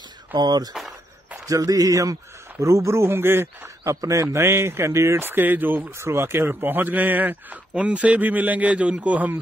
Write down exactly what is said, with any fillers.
और जल्दी ही हम रूबरू होंगे अपने नए कैंडिडेट्स के जो स्लोवाकिया में पहुंच गए हैं, उनसे भी मिलेंगे जो इनको हम